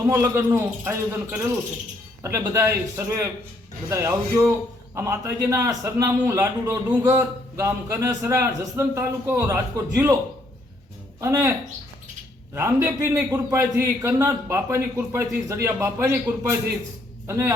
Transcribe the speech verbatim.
સમૂહ લગ્નનું આયોજન કરેલું છે એટલે બધાય સર્વે બધાય આવજો. આ માતાજીના સરનામું લાડુડો ડુંગર, ગામ કનેસરા, જસદણ તાલુકો, રાજકોટ જિલ્લો. અને રામદેવ પીરની કૃપાથી, કરનાથ બાપાની કૃપાથી, જડિયા બાપાની કૃપાથી અને